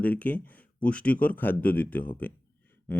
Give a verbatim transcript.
তাদেরকে পুষ্টিকর খাদ্য দিতে হবে।